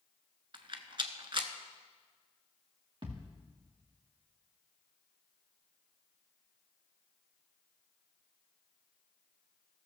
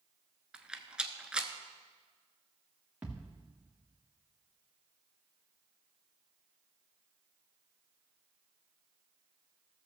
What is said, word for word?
(no speech)